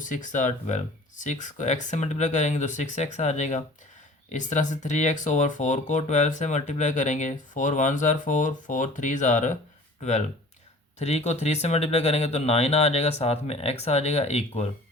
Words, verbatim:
Six are twelve, six को x से multiply करेंगे तो सिक्स एक्स आ जाएगा। इस तरह से थ्री एक्स ओवर फोर को ट्वेल्व से मल्टीप्लाई करेंगे, फोर वन ज़ार फोर, फोर थ्री ज़ार ट्वेल्व। थ्री को थ्री से मल्टीप्लाई करेंगे तो नाइन आ जाएगा, साथ में एक्स आ जाएगा इक्वल।